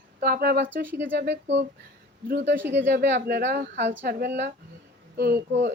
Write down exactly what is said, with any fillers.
তো আপনার বাচ্চাও শিখে যাবে, খুব দ্রুত শিখে যাবে, আপনারা হাল ছাড়বেন না। উম কো